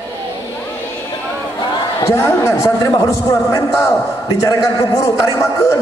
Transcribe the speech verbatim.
Jangan, santri mah harus kuat mental, dicarikan ke guru, tarimakeun.